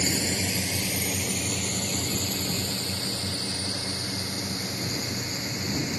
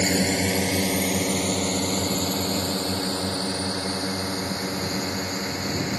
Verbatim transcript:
(no speech)